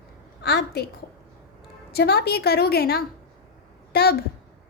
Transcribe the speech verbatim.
आप देखो, जब आप ये करोगे ना, तब